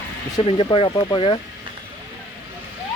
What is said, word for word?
Bishop, inge paga, apa paga?